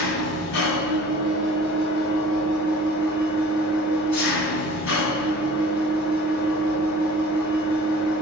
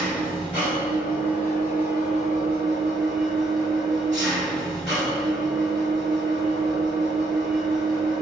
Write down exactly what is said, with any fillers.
(no speech)